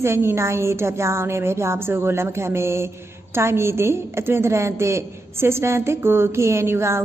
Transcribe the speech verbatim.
Zenina Tapian, Mayab Sogo Lamacame, Time Yidi, a twin rente, Sister Tico, Key and Yuga,